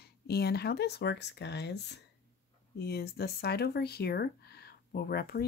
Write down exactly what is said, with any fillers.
And how this works, guys, is the side over here will represent